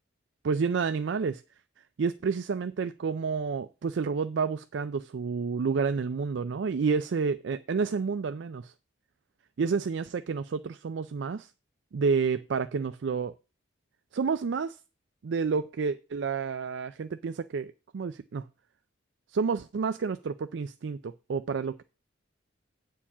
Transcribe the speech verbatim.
pues llena de animales. Y es precisamente el cómo, pues el robot va buscando su lugar en el mundo, ¿no? Y ese, e- en ese mundo al menos. Y esa enseñanza de que nosotros somos más de, para que nos lo, somos más de lo que la gente piensa que, ¿cómo decir? No, somos más que nuestro propio instinto, o para lo que,